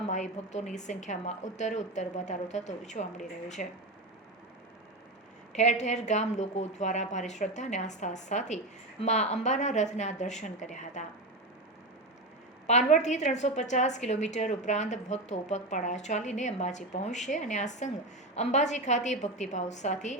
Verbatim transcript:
માઈ ભક્તોની સંખ્યામાં ઉત્તરોત્તર વધારો થતો જોવા મળી રહ્યો છે. ઠેર ઠેર ગામ લોકો દ્વારા ભારે શ્રદ્ધા અને આસ્થા સાથે મા અંબાના રથના દર્શન કર્યા હતા. પાનવડથી ત્રણસો પચાસ કિલોમીટર ઉપરાંત ભક્તો પગપાળા ચાલીને અંબાજી પહોંચશે અને આ સંઘ અંબાજી ખાતે ભક્તિભાવ સાથે